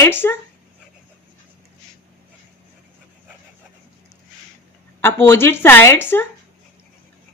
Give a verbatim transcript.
opposite sides